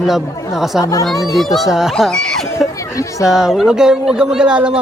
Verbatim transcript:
Love, nakasama namin dito sa sa wag kayong wag kang mag-alala.